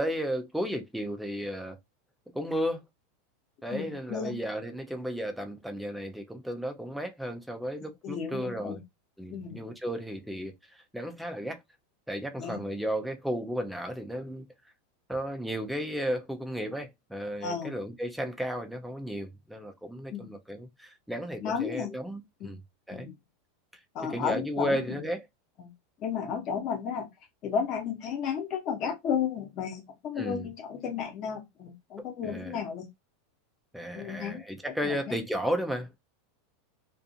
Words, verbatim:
Tới, ơ, cuối giờ chiều thì, ờ, cũng mưa, đấy, Ừm, nên là bây mưa. giờ thì nói chung bây giờ tầm tầm giờ này thì cũng tương đối cũng mát hơn so với lúc lúc Hiểu, trưa hiểu. rồi. Ừm, Ừm. như buổi trưa thì thì nắng khá là gắt, tại chắc một phần Ừm. là do cái khu của mình ở thì nó nó nhiều cái, ơ, khu công nghiệp ấy, ờ, Ờ. cái lượng cây xanh cao thì nó hông có nhiều, nên là cũng nói Ừm. chung là, kiểu, nắng thì cũng Nóng sẽ hả? nóng, ừm, đấy. Ừm. Chứ, Ờ, kiểu như, ở ở dưới chỗ quê thì nó khác. ờ, nhưng mà ở chỗ mình á, thì bữa nay mình thấy nắng rất là gắt luôn, mà hổng có mưa như Ừm. chỗ trên bạn đâu, ừm, hổng có mưa tí À. nào luôn. À, Ừm, à, nắng thì chắc rất có là gắt. tùy chỗ đó mà.